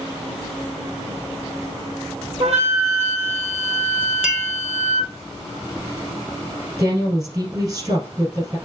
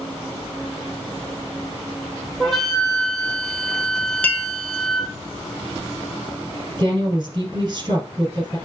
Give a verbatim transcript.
Daniel was deeply struck with the fact